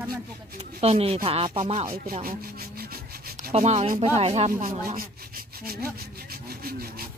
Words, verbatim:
มันปกติตอนนี้ถาปลาเมาอีกพี่น้องปลาเมายังไปถ่ายทำทางนั้น